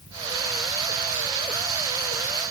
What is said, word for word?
(no speech)